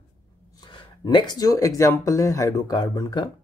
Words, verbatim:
next जो example है hydrocarbon का,